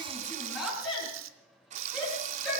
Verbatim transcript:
To mountain.